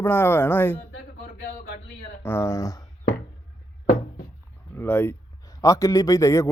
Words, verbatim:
ਬਣਾਇਆ ਹੋਇਆ ਨਾ ਇਹ ਹਾਂ ਲਾਈ ਆ ਕਿੱਲੀ ਪਈ ਦੇਈਏ